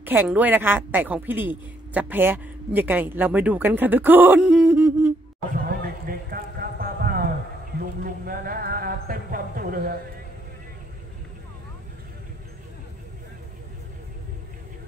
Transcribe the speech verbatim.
แข่งด้วยนะคะแต่ของพี่ลีจะแพ้ยังไงเรามาดูกันค่ะทุกคนเด็กๆครับครับป้าๆลุงๆนะนะเต็มความจุเลยครับ